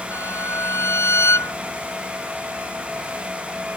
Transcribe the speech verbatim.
(no speech)